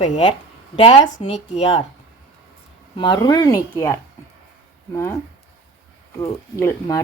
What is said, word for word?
பெயர் டேஸ் நீக்கியார், மருள் நீக்கியார். ம ரு இல்